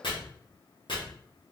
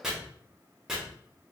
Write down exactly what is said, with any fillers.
(no speech)